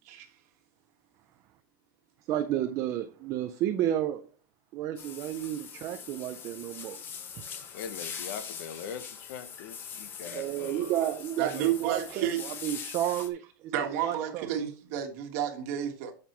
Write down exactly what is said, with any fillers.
It's like the the the female races ain't even attractive like that no more. Wait a minute, Bianca Belair's attractive. You got, uh, you got, you got that new black chick. I mean, Charlotte. That one black chick that, that just got engaged to